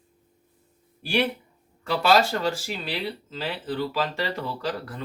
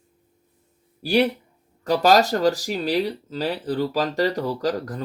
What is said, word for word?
ये कपाश वर्षी मेघ में रूपांतरित होकर घन